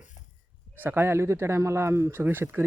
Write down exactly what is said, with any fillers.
सकाळी आली होती त्या टायमाला सगळे शेतकरी